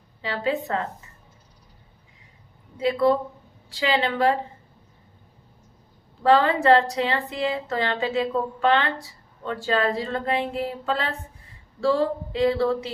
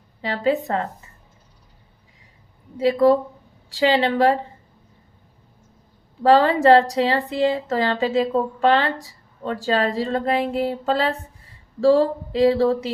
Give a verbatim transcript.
यहाँ पे सात। देखो छः नंबर बावन हजार छियासी है, तो यहाँ पे देखो पाँच और चार जीरो लगाएंगे, प्लस दो, एक दो तीन